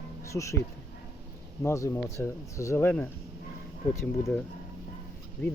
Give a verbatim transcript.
сушити. На зиму це, це зелене, потім буде